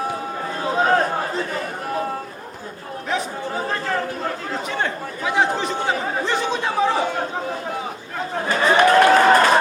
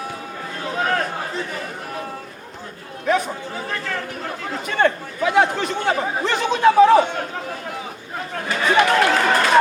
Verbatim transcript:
이치를 가자, 구십구 년 바로 구십구 년 바로